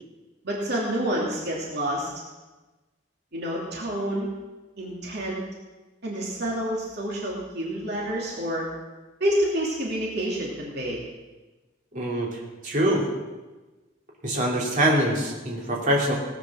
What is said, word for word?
but some nuance gets lost. You know, tone, intent, and the subtle social cue letters or face-to-face communication convey. Mm, true. Misunderstandings in professional